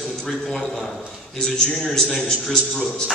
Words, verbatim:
from three-point line. He's a junior. His name is Chris Brooks.